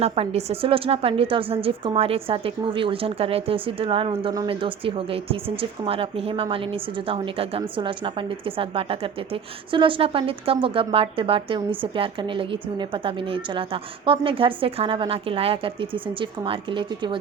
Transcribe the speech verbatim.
पंडित से। सुलोचना पंडित और संजीव कुमार एक साथ एक मूवी उलझन कर रहे थे। उसी दौरान उन दोनों में दोस्ती हो गई थी। संजीव कुमार अपनी हेमा मालिनी से जुदा होने का गम सुलोचना पंडित के साथ बांटा करते थे। सुलोचना पंडित कम वो गम बांटते बांटते उन्हीं से प्यार करने लगी थी, उन्हें पता भी नहीं चला था। वो अपने घर से खाना बना के लाया करती थी संजीव कुमार के लिए, क्योंकि वो